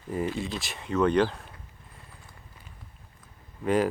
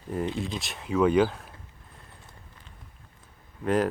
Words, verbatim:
e, ilginç yuvayı ve